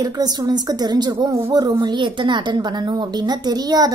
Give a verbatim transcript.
இருக்கிற ஸ்டூடெண்ட்ஸ்க்கு தெரிஞ்சிருக்கும் ஒவ்வொரு ரோமன்லயும் எத்தனை அட்டெண்ட் பண்ணணும் அப்படின்னா தெரியாத